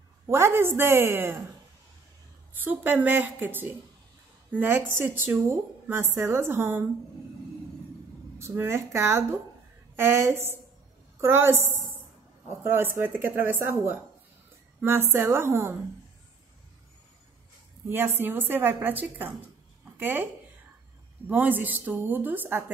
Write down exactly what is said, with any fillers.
What is there? Supermarket. Next to Marcela's home. Supermercado is cross. O cross que vai ter que atravessar a rua. Marcela home. E assim você vai praticando, ok? Bons estudos. Até